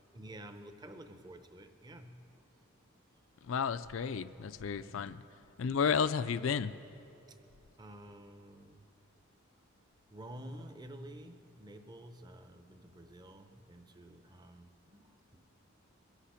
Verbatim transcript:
Yeah, I'm kind of looking forward to it. Yeah. Wow, that's great. That's very fun. And where else have you been? Um, Rome, Italy, Naples. Uh, I've been to Brazil. Been to um,